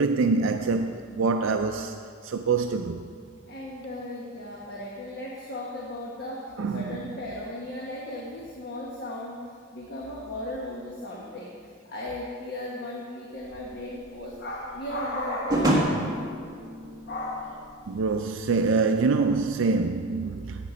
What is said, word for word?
everything except what I was supposed to do. And uh, yeah, correct. Let's talk about the subtle terror here. Like every small sound become a horror movie soundtrack. I hear one click and my brain goes, "We are under attack." Bro, say, uh, you know, same.